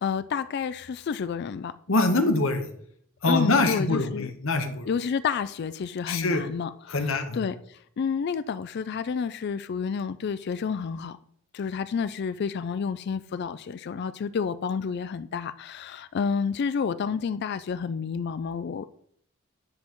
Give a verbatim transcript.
呃，大概是四十个人吧。哇，那么多人，哦，嗯，那是对，就是不容易那是不容易。尤其是大学其实很难是，嘛。很难很对，难。嗯，那个导师他真的是属于那种对学生很好，就是他真的是非常用心辅导学生，然后其实对我帮助也很大。嗯，其实就是我刚进大学很迷茫嘛，我